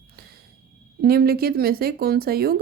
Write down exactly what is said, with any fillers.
निम्नलिखित में से कौन सा युग